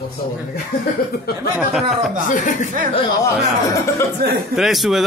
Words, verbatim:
E me non una ronda. tre su